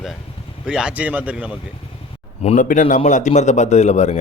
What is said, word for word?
பெரிய ஆச்சரியமாக தான் இருக்குது நமக்கு. முன்ன பின்ன நம்மளை அத்திமரத்தை பார்த்ததில்ல பாருங்கள்.